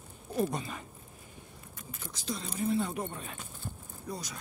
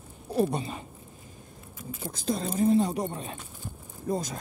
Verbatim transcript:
Оба-на! Как в старые времена, добрые. Лежа.